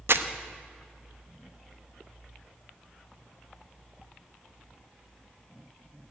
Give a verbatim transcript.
(no speech)